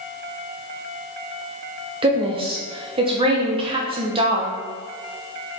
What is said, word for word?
Goodness, it's raining cats and dogs.